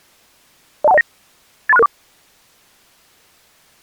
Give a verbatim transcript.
(no speech)